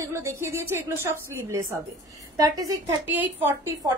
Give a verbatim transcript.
এগুলো দেখিয়ে দিয়েছি, এগুলো সব স্লিভলেস হবে। Thirty six, thirty eight, forty,